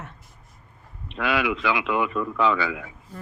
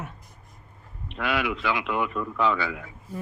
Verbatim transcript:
เออลูกสองโตศูนย์เก้านั่นแหละ